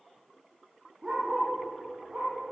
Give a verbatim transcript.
(no speech)